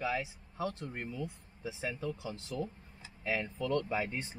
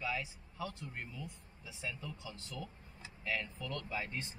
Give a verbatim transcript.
guys how to remove the center console, and followed by this